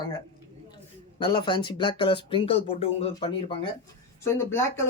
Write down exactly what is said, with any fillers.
நல்லா fancy black colour sprinkle போட்டு உங்களுக்கு பண்ணியிருப்பாங்க. ஸோ இந்த பிளாக் கலர்